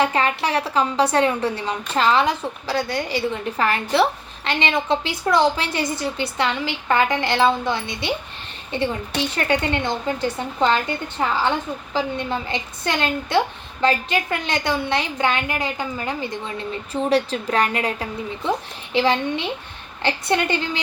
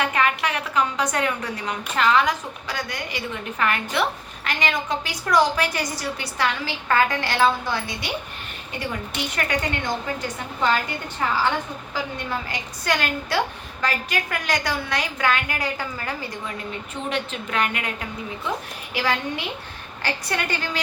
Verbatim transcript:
Cat లాగా అయితే compulsory ఉంటుంది మ్యామ్. చాలా సూపర్ అదే. ఇదిగోండి ప్యాంటు. అండ్ నేను ఒక పీస్ కూడా ఓపెన్ చేసి చూపిస్తాను మీకు ప్యాటర్న్ ఎలా ఉందో అనేది. ఇదిగోండి టీ షర్ట్ అయితే నేను ఓపెన్ చేస్తాను. క్వాలిటీ అయితే చాలా సూపర్ ఉంది మ్యామ్. ఎక్సలెంట్ బడ్జెట్ ఫ్రెండ్లీ అయితే ఉన్నాయి. Branded item madam. ఇదిగోండి మీరు చూడొచ్చు బ్రాండెడ్ ఐటమ్ది మీకు ఇవన్నీ ఎక్సలెంట్. ఇవి